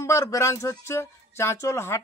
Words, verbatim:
নম্বর branch হচ্ছে চাঁচল হাট